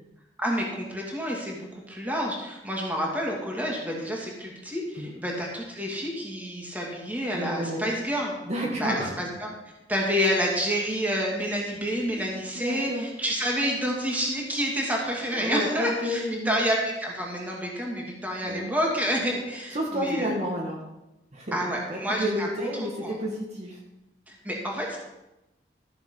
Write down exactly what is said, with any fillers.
Ah mais complètement et c'est beaucoup plus large. Moi je me rappelle au collège, bah, déjà c'est plus petit, Mmh. bah, tu as toutes les filles qui s'habillaient à la Oh! Spice Girl. Bah, D'accord. Spice Girl. Tu avais, heu, la Geri, heu, Mélanie B, Mélanie C. D'accord. Tu savais identifier qui était sa préférée, hein. Ouais, OK, mmh mh. Victoria Beckham, enfin maintenant Beckham, mais Victoria à Ouais. l'époque. Sauf toi Mais heu finalement alors? Ah ouais, Tu as moi pu j'étais dénoter, mais accro c'était quoi. positif. Mais en fait